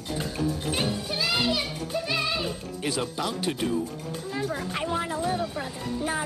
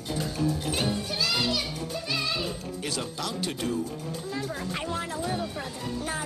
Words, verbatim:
It's today! It's today! Is about to do. Remember, I want a little brother, not